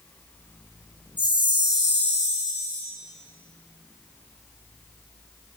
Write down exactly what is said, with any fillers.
(no speech)